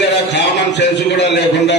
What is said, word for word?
common sense కూడా లేకుండా